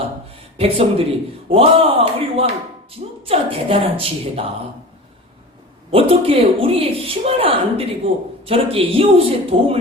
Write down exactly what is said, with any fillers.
백성들이 와 우리 왕 진짜 대단한 지혜다. 어떻게 우리의 힘 하나 안 들이고 저렇게 이웃의 도움을